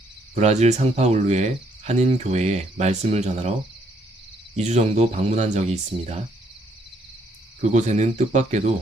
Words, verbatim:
브라질 상파울루의 한인 교회에 말씀을 전하러 이 주 정도 방문한 적이 있습니다. 그곳에는 뜻밖에도